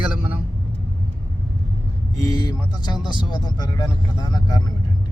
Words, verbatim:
మనం ఈ మత ఛాందస్సువాదం పెరగడానికి ప్రధాన కారణం ఏంటంటే